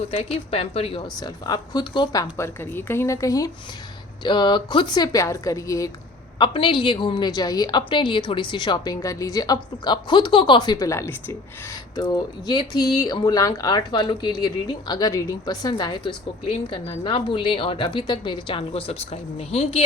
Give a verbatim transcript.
होता है कि पैम्पर योरसेल्फ, आप खुद को पैम्पर करिए, कहीं ना कहीं खुद से प्यार करिए, अपने लिए घूमने जाइए, अपने लिए थोड़ी सी शॉपिंग कर लीजिए, अब अब खुद को कॉफ़ी पिला लीजिए। तो ये थी मूलांक आठ वालों के लिए रीडिंग। अगर रीडिंग पसंद आए तो इसको क्लेम करना ना भूलें, और अभी तक मेरे चैनल को सब्सक्राइब नहीं किया